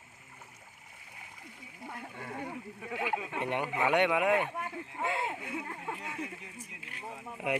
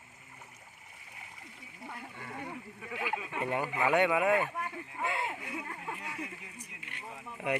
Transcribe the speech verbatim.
เป็นยังมาเลยมาเลยเออ